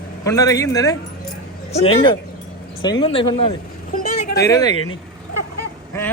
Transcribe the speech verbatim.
ਖੁੰਡਾ ਰਹੀ ਹੁੰਦੇ ਨੇ ਸਿੰਘ ਸਿੰਘ ਹੁੰਦੇ ਖੁੰਡਾ ਦੇ ਤੇਰੇ ਦੇ ਹੈਗੇ ਨਹੀਂ